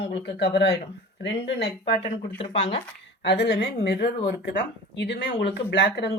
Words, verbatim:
உங்களுக்கு கவர் ஆகிடும். ரெண்டு நெக் பேட்டர்ன் கொடுத்துருப்பாங்க, அதுலமே மிரர் ஒர்க்கு தான். இதுவுமே உங்களுக்கு பிளாக் ரங்